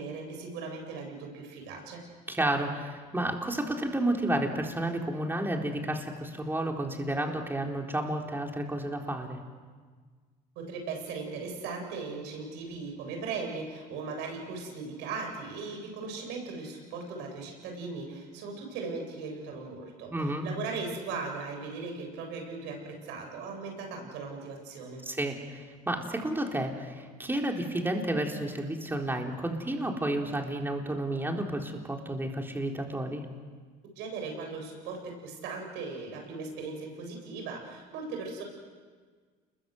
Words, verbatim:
rende sicuramente l'aiuto più efficace. Chiaro. Ma cosa potrebbe motivare il personale comunale a dedicarsi a questo ruolo considerando che hanno già molte altre cose da fare? Potrebbe essere interessante incentivi come premi o magari corsi dedicati e il riconoscimento del supporto dato ai cittadini sono tutti elementi che aiutano molto. Mh-mh. Lavorare in squadra e vedere che il proprio aiuto è apprezzato aumenta tanto la motivazione. Sì. Ma secondo te chi era diffidente verso i servizi online continua poi a usarli in autonomia dopo il supporto dei facilitatori? In genere, quando il supporto è costante e la prima esperienza è positiva, molte persone